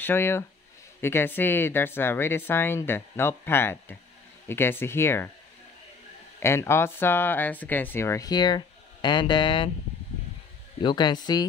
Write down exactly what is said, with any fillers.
show you. You can see there's a redesigned notepad. You can see here, and also as you can see right here, and then you can see